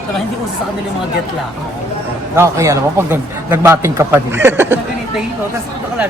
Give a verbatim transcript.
Pero hindi ko sa kanila yung mga getla. Nakakaya naman pag nagbating ka pa dito. Ganito, tapos nakalala.